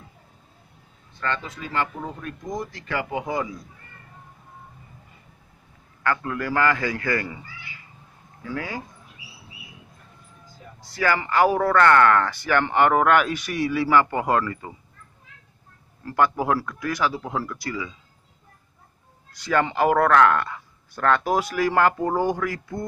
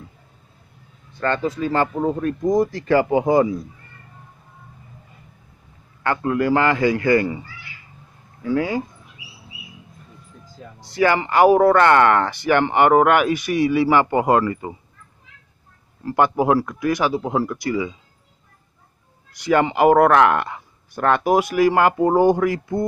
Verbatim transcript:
seratus lima puluh ribu tiga pohon. Aglonema heng-heng. Ini Siam Aurora, Siam Aurora isi lima pohon itu. Empat pohon gede, satu pohon kecil. Siam Aurora seratus lima puluh ribu